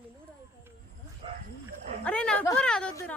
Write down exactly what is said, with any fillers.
అరే నాకు రాదు